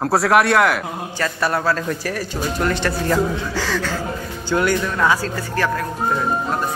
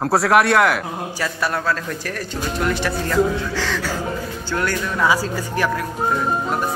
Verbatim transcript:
हमको सिखा दिया है चार तला মানে হচ্ছে চল্লিশটা সিঁড়ি চল্লিশ মানে আশিটা সিঁড়ি আপনাকে উঠতে হবে।